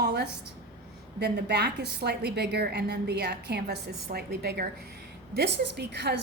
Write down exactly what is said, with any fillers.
smallest, then the back is slightly bigger, and then the uh, canvas is slightly bigger. This is because